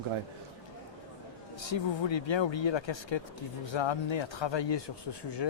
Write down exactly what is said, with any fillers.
Si vous voulez bien oublier la casquette qui vous a amené à travailler sur ce sujet,